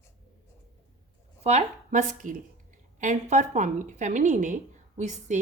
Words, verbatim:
For masculine, and for feminine we say